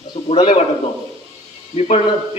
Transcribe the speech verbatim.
असं कोणालाही वाटत नव्हतं. मी पण